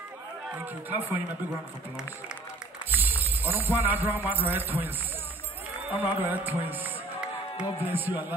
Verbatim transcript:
Thank you. Clap for him. A big round of applause. I don't want to draw my twins. I'm not twins. God bless you.